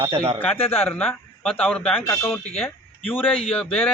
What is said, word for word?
ಖಾತೆದಾರರನ್ನ ಮತ್ತು ಅವ್ರ ಬ್ಯಾಂಕ್ ಅಕೌಂಟಿಗೆ ಇವರೇ ಬೇರೆ